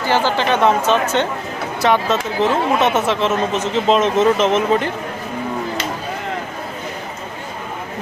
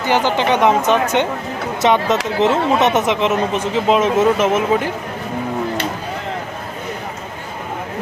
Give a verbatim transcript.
আশি হাজার টাকা দাম চাচ্ছে। চার দাঁতের গরু, মোটা তাজা করণ উপযোগী বড় গরু, ডবল বডি।